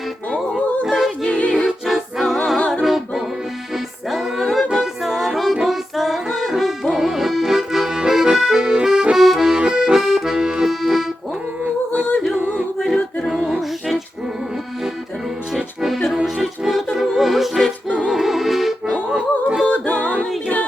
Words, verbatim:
Поверніть заробок, заробок, заробок, заробок. Кого люблю трошечку, трошечку, трошечку, трошечку, о, подам я